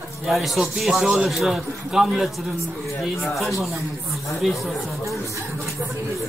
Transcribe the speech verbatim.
يعني Sophie soll ich Gamletzeren, die in Zellungen, Ries